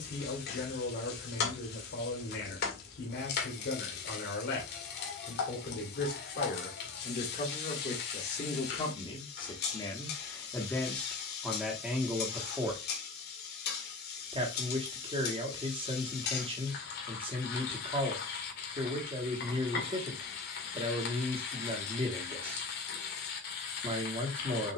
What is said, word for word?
He outgeneraled our commander in the following manner. He massed his gunners on our left and opened a brisk fire, under cover of which a single company, six men, advanced on that angle of the fort. The captain wished to carry out his son's intention and send me to college, for which I was nearly fitted, but our means did not admit of this. Mine once more